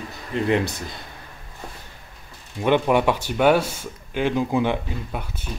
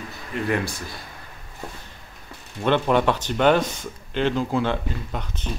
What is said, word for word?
et V M C. Voilà pour la partie basse, et donc on a une partie